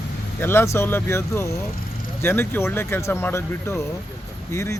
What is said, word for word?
ಎಲ್ಲ ಸೌಲಭ್ಯದ್ದು ಜನಕ್ಕೆ ಒಳ್ಳೆ ಕೆಲಸ ಮಾಡೋದು ಬಿಟ್ಟು ಈ ರೀತಿ